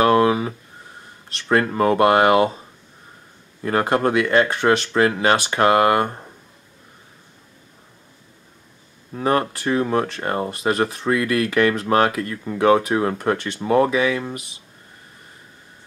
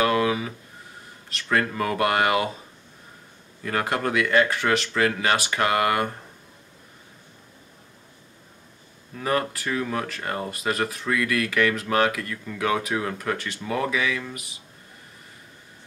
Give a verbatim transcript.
Zone, Sprint Mobile, you know, a couple of the extra Sprint NASCAR. Not too much else. There's a three D games market you can go to and purchase more games.